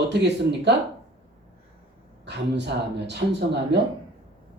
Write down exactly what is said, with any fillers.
어떻게 씁니까? 감사하며 찬송하며